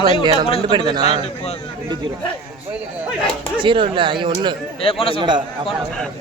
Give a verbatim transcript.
ரெண்டு பேர் தானா? ஜீரோ இல்லை ஐயோ ஒன்று